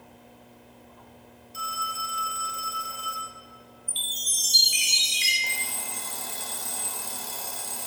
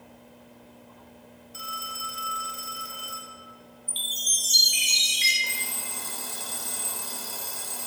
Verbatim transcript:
(no speech)